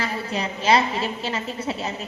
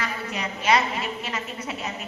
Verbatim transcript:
hujan ya, jadi mungkin nanti bisa diantri